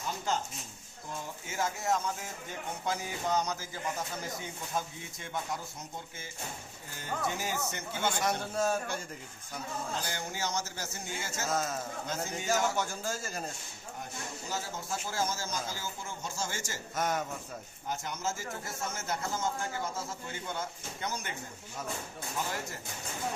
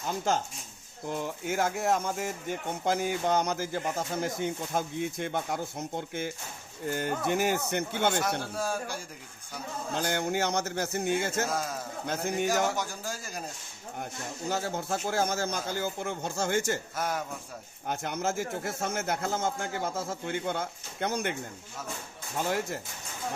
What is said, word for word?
আমতা। তো এর আগে আমাদের যে কোম্পানি বা আমাদের যে বাতাসা মেশিন কোথাও গিয়েছে বা কারো সম্পর্কে জেনে এসছেন কিভাবে এসছেন? কাজে দেখেছি, মানে উনি আমাদের মেশিন নিয়ে গেছেন, মেশিন নিয়ে যাওয়া পছন্দ হয়েছে এখানে এসেছি। আচ্ছা, ওনাকে ভরসা করে আমাদের মা কালীর ওপরেও ভরসা হয়েছে? হ্যাঁ, ভরসা আছে। আচ্ছা, আমরা যে চোখের সামনে দেখালাম আপনাকে বাতাসা তৈরি করা, কেমন দেখলেন? ভালো, ভালো হয়েছে।